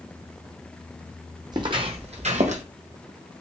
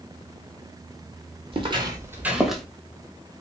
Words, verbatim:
(no speech)